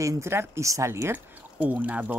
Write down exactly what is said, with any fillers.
entrar y salir. Una, dos.